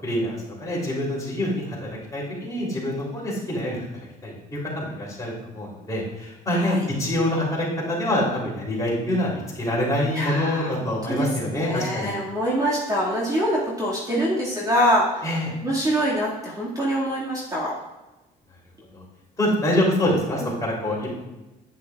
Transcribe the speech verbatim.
フリーランスとかね、自分の自由に働きたい時に自分の方で好きなように働きたいっていう方もいらっしゃると思うので、まあね、はい。一様の働き方では多分やりがいっていうのは見つけられないいやものだとー、ほん思いとですね、ますよね、確かに。思いました。同じようなことをしてるんですが、ええ。面白いなってほんとに思いました。なるほど。どう大丈夫そうですか？そっからこう、い